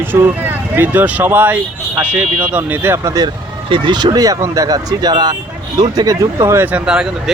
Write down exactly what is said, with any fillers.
শিশু বৃদ্ধ সবাই আসে বিনোদন নিতে। আপনাদের সেই দৃশ্যটি এখন দেখাচ্ছি। যারা দূর থেকে যুক্ত হয়েছেন তারা কিন্তু